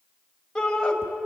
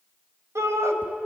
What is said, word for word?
(no speech)